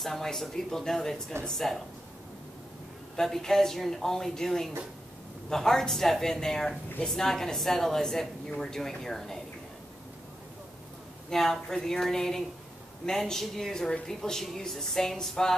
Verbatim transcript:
some way so people know that it's going to settle. But because you're only doing the hard stuff in there, it's not going to settle as if you were doing urinating in it. Now, for the urinating, men should use, or people should use the same spot